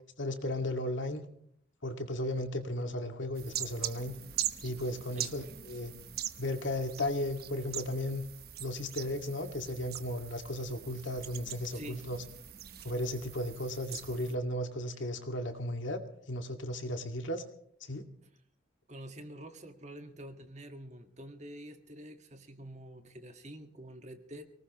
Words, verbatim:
estar esperando el online, porque pues obviamente primero sale el juego y después el online, y pues con eso eh, ver cada detalle, por ejemplo también los easter eggs, ¿no? Que serían como las cosas ocultas, los mensajes sí. ocultos, o ver ese tipo de cosas, descubrir las nuevas cosas que descubra la comunidad y nosotros ir a seguirlas, ¿sí? Conociendo Rockstar probablemente va a tener un montón de easter eggs, así como G T A cinco, Red Dead,